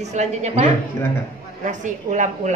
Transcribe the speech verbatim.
Selanjutnya Pak, ya, silakan. Nasi ulam-ulam.